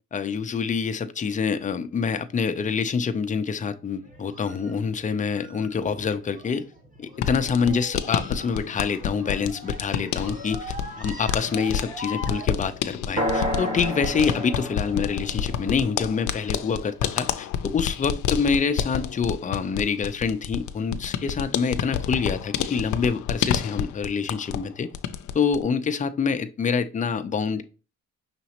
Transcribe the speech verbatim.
अ, usually ये सब चीज़ें अ, मैं अपने रिलेशनशिप में जिनके साथ उम, होता हूँ, उनसे मैं उनके ऑब्ज़र्व करके इ इतना सामंजस्य आपस में बिठा लेता हूँ, बैलेंस बिठा लेता हूँ कि हम आपस में ये सब चीज़ें खुल के बात कर पाएँ। तो ठीक वैसे ही अभी तो फ़िलहाल मैं रिलेशनशिप में नहीं हूँ, जब मैं पहले हुआ करता था, तो उस वक़्त मेरे साथ जो अ, मेरी गर्लफ्रेंड थी, उनके साथ मैं इतना खुल गया था क्योंकि लंबे अरसे से हम रिलेशनशिप में थे। तो उनके साथ मैं इत मेरा इतना बॉन्ड